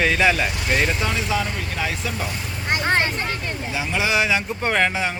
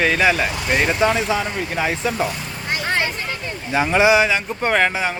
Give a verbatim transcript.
വെയിലല്ലേ? വെയിലത്താണ് ഈ സാധനം വിളിക്കുന്നത്. ഐസ് ഉണ്ടോ? ഞങ്ങള് ഞങ്ങൾക്കിപ്പോ വേണ്ട. ഞങ്ങൾ